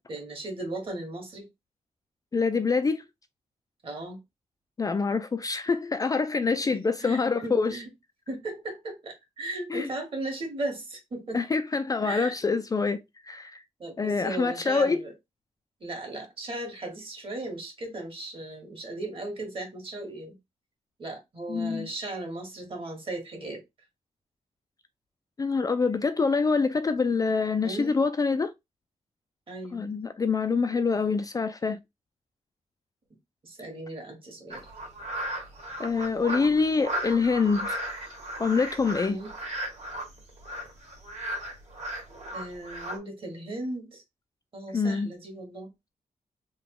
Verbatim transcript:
النشيد الوطني المصري؟ بلادي بلادي؟ آه. لأ ما أعرفوش أعرف النشيد بس ما أعرفوش. أنتِ عارفة النشيد بس. أيوه أنا ما أعرفش اسمه إيه. طب آآ بُصّي هو أحمد شوقي؟ شاعر لأ، لأ، شاعر حديث شوية مش كده مش مش قديم أوي كده زي أحمد شوقي، لأ هو إمم. الشاعر المصري طبعًا سيد حجاب. يا نهار أبيض! بجد والله هو اللي كتب ال النشيد إمم. الوطني ده؟ أيوه. آه لأ دي معلومة حلوة أوي لسه عارفاها. اسأليني بقى أنتِ سؤال. آآ قولي لي الهند عملتهم إيه؟ إمم. آآ عملة الهند، آه إمم. سهلة دي والله.